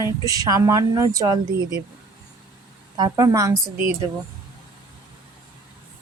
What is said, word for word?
একটু সামান্য জল দিয়ে দেব, তারপর মাংস দিয়ে দেব।